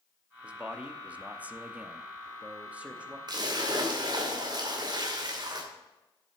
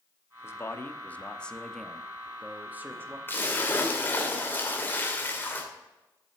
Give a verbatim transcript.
His body was not seen again, though search was...